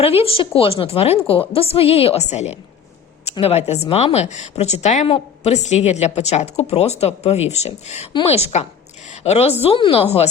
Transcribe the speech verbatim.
привівши кожну тваринку до своєї оселі. Давайте з вами прочитаємо прислів'я для початку, просто повівши. Мишка. Розумного